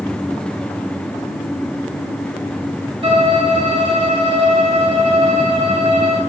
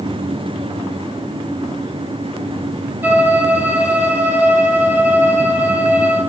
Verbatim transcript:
(no speech)